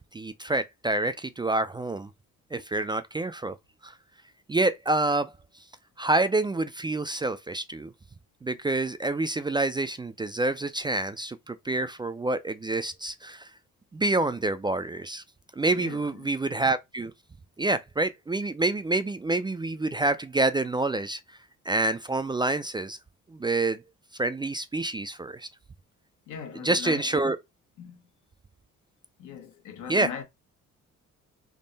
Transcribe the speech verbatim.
the threat directly to our home if we're not careful. Yet, uh, hiding would feel selfish too, because every civilization deserves a chance to prepare for what exists beyond their borders. Maybe we we would have to, yeah, right. Maybe, maybe, maybe, maybe we would have to gather knowledge and form alliances with friendly species first, Yeah, it was a just to nice. ensure. Yes, it was a Yeah, nice.